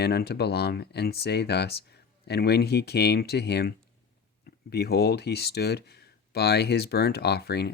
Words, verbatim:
and unto Balaam, and say thus. And when he came to him, behold, he stood by his burnt offering,